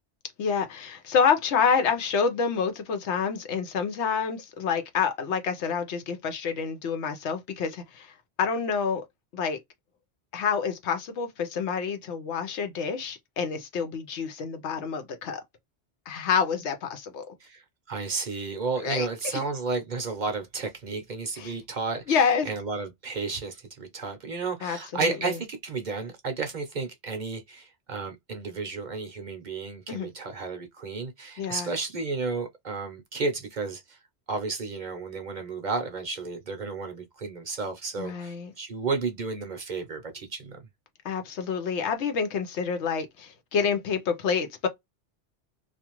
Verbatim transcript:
Yeah. So I've tried, I've showed them multiple times, and sometimes, like I like I said, I'll just get frustrated and do it myself because I don't know, like, how it's possible for somebody to wash a dish and it still be juice in the bottom of the cup. How is that possible? I see. Well, you know, Right? it sounds like there's a lot of technique that needs to be taught Yes, and a lot of patience needs to be taught. But you know, I I absolutely. think it can be done. I definitely think any um, individual, any human being can be Mhm. taught how to be clean, Yeah. especially you know um, kids because obviously you know when they want to move out eventually they're going to want to be clean themselves. So Right. you would be doing them a favor by teaching them. Absolutely. I've even considered like getting paper plates, but